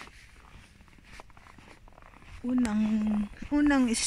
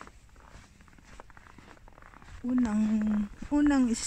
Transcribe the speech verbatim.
unang unang